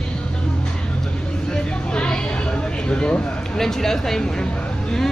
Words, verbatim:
El enchilado está bien bueno. Mm.